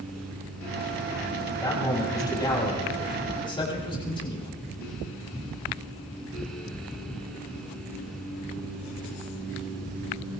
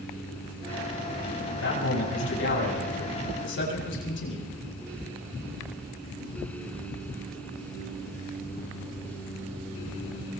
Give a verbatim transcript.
That morning, Mister Galloway, the subject was continued.